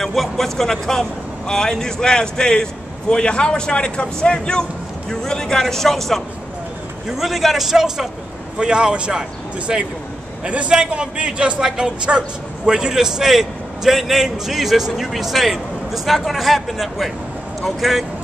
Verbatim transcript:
And what, what's going to come uh, in these last days for Yahawashi to come save you, you really got to show something. You really got to show something for Yahawashi to save you. And this ain't going to be just like no church where you just say, name Jesus and you be saved. It's not going to happen that way, okay?